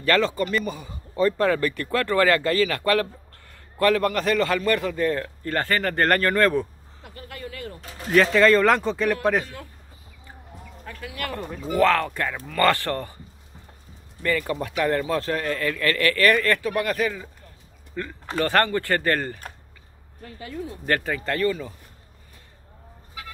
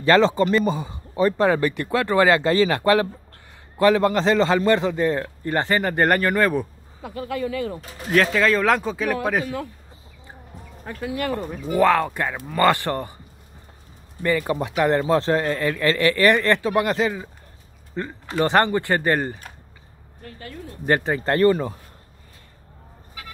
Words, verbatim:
Ya los comimos hoy para el veinticuatro, varias gallinas. ¿Cuáles, cuáles van a ser los almuerzos de, y las cenas del año nuevo? Aquel gallo negro. ¿Y este gallo blanco qué no, les parece? No. Aquel negro, ¿ves? ¡Wow! ¡Qué hermoso! Miren cómo está de hermoso. El, el, el, el, estos van a ser los sándwiches del treinta y uno. Del treinta y uno.